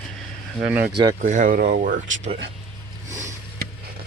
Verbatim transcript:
I don't know exactly how it all works, but